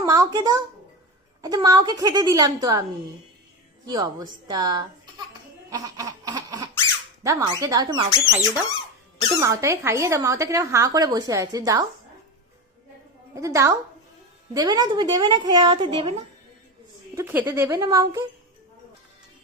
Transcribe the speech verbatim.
মাওকে দাও। আচ্ছা মাওকে খেতে দিলাম তো আমি। কি অবস্থা, দাও মাওকে দাও, একটু মাওকে খাইয়ে দাও, একটু মাওটাকে খাইয়ে দাও। মাওটা কিরকম হাঁ করে বসে আছে, দাও একটু দাও। দেবে না তুমি, দেবে না, খেয়ে আওয়াতে দেবে না, একটু খেতে দেবে না মাওকে।